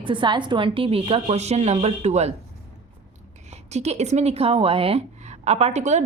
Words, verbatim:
Exercise twenty B का question number twelve, ठीक है। इसमें लिखा हुआ है अ पार्टिकुलर